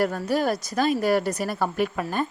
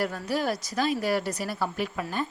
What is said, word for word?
வந்து வச்சு தான் இந்த டிசைனை கம்ப்ளீட் பண்ணேன்.